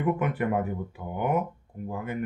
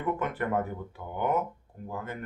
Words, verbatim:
일곱 번째 마디부터 공부하겠는데